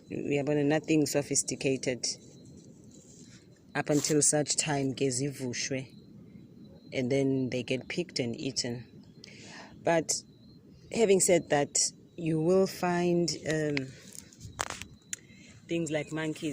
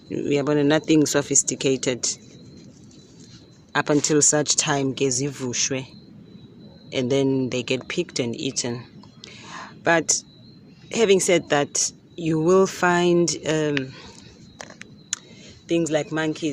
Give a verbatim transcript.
uyabona, nothing sophisticated up until such time ke zivushwe, and then they get picked and eaten. But having said that, you will find um, things like monkeys